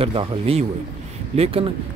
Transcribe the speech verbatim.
दाखिल नहीं हुए। लेकिन